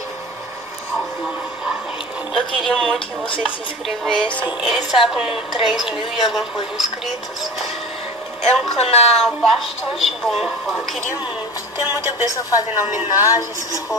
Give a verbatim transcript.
Eu queria muito que vocês se inscrevessem. Ele está com três mil e alguma coisa inscritos. É um canal bastante bom. Eu queria muito. Tem muita pessoa fazendo homenagem, essas coisas.